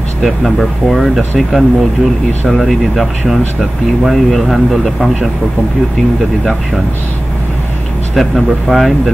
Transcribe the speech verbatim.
Step number four, the second module is salary deductions. The P Y will handle the function for computing the deductions. Step number five, the